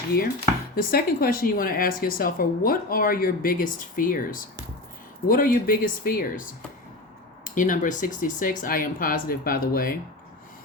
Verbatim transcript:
year. The second question you want to ask yourself are, what are your biggest fears? What are your biggest fears? Your number is sixty-six. I am positive, by the way.